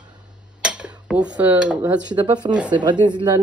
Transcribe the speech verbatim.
وفي هادشي دابا في النصيب غادي نزيد لها